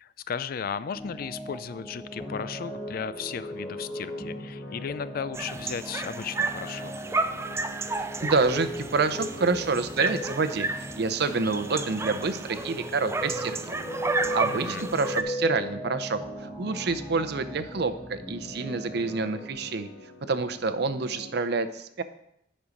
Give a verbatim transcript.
Скажи, а можно ли использовать жидкий порошок для всех видов стирки? Или иногда лучше взять обычный порошок? Да, жидкий порошок хорошо растворяется в воде и особенно удобен для быстрой или короткой стирки. Обычный порошок, стиральный порошок, лучше использовать для хлопка и сильно загрязненных вещей, потому что он лучше справляется с пятнами